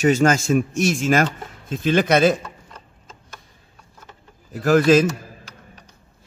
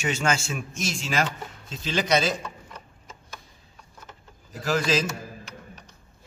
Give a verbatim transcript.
It's nice and easy now. If you look at it, it goes in.